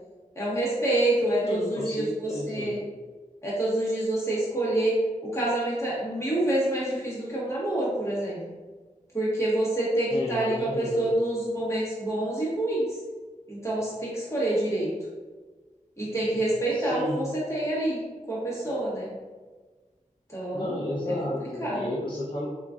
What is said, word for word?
É o respeito, é todos Sim, com os dias certeza. você é todos os dias você escolher. O casamento é mil vezes mais difícil do que um namoro, por exemplo. Porque você tem que estar É ali com a pessoa verdade. nos momentos bons e ruins. Então você tem que escolher direito. E tem que respeitar o que Sim. você tem ali com a pessoa, né? Não, Então é exato. E complicado. aí você também